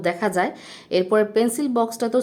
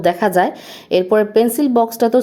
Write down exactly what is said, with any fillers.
দেখা যায়। এরপরে পেন্সিল বক্সটা তো